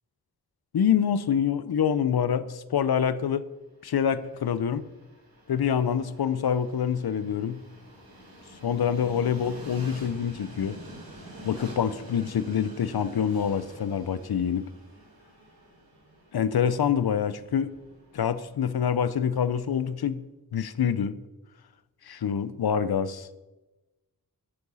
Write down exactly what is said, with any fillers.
İyiyim ne olsun yo yoğunum bu ara. Sporla alakalı bir şeyler karalıyorum. Ve bir yandan da spor müsabakalarını seyrediyorum. Son dönemde voleybol oldukça ilgimi çekiyor. Vakıfbank sürpriz bir şekilde ligde şampiyonluğa ulaştı Fenerbahçe'yi yenip. Enteresandı bayağı çünkü kağıt üstünde Fenerbahçe'nin kadrosu oldukça güçlüydü. Şu Vargas,